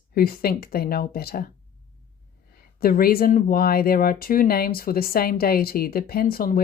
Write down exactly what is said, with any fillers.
who think they know better. The reason why there are two names for the same deity depends on whether